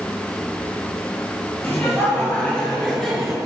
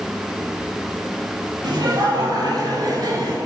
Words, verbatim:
(no speech)